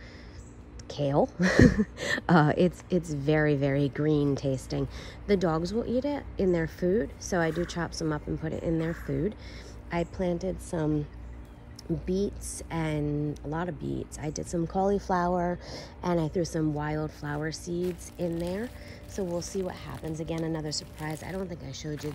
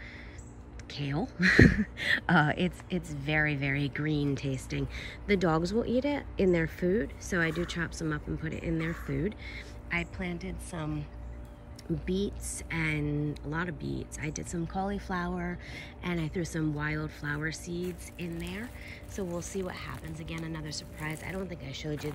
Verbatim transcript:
kale. uh, it's it's very, very green tasting. The dogs will eat it in their food, so I do chop some up and put it in their food. I planted some beets and a lot of beets. I did some cauliflower and I threw some wildflower seeds in there. So we'll see what happens. Again, another surprise. I don't think I showed you